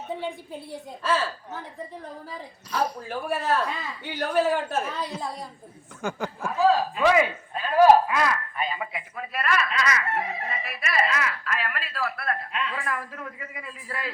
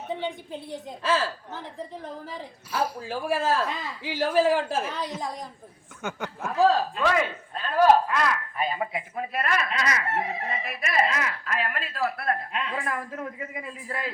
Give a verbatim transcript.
ఇద్దరు నడిచి పెళ్లి చేశారు. మన ఇద్దరికి లవ్ మ్యారేజ్. అప్పుడు లవ్ కదా, ఈ లవ్ ఇలాగే ఉంటది. అలాగే ఉంటుంది. ఆ అమ్మ కట్టుకొని చేరా నువ్వు ఉతికినట్టయితే ఆ అమ్మ నీతో వస్తుందట. నా వంతును ఉతికేదిగా నిలిచిరాయి.